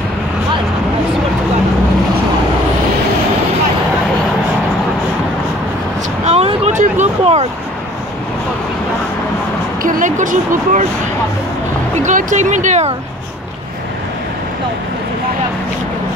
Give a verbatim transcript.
I want to go to Blue Park. Can I go to Blue Park? You gotta take me there. No, because you're not out.